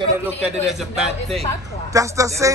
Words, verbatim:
They look at it as a bad thing. That's the same.